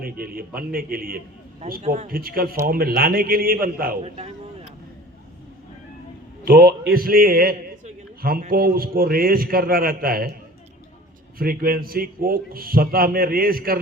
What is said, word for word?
के लिए, बनने के लिए, उसको फिजिकल फॉर्म में लाने के लिए बनता हो। तो इसलिए हमको उसको रेज करना रहता है, फ्रीक्वेंसी को सतह में रेज कर